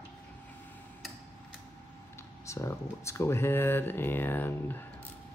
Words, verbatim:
So let's go ahead and